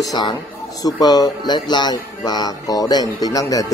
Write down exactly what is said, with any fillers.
sáng super led light và có đèn tính năng đèn